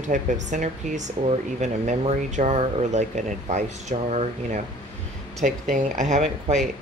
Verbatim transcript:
type of centerpiece or even a memory jar or like an advice jar, you know, type thing. I haven't quite